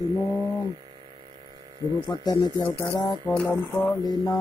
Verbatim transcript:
Kabupaten Aceh Utara, kelompok Lina